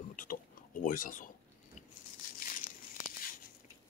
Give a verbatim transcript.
ちょっと覚えさそう。